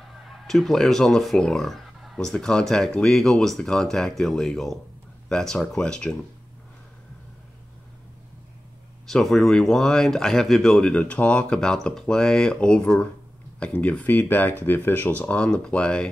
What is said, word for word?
Two players on the floor. Was the contact legal? Was the contact illegal? That's our question. So if we rewind, I have the ability to talk about the play over. I can give feedback to the officials on the play.